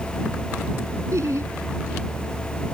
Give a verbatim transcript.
(no speech)